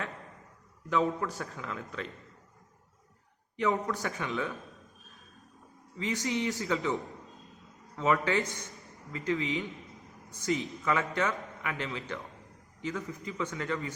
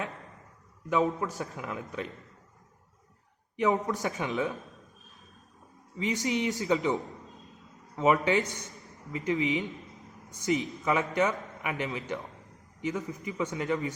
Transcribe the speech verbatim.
ഇത് ഔട്ട്പുട്ട് സെക്ഷനാണ് ഇത്രയും. ഈ ഔട്ട്പുട്ട് സെക്ഷനിൽ V C is equal to voltage between C collector and emitter. ഇത് ഫിഫ്റ്റി പെർസെൻറ്റേജ് ഓഫ് വി